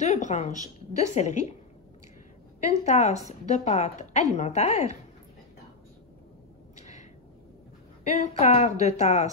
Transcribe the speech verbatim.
deux branches de céleri, une tasse de pâte alimentaire, un quart de tasse